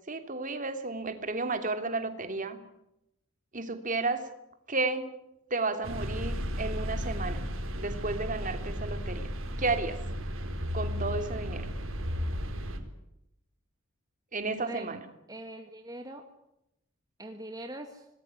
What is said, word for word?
si tú vives un, el premio mayor de la lotería y supieras que te vas a morir en una semana después de ganarte esa lotería, ¿qué harías con todo ese dinero? En esa el, semana. El dinero, el dinero es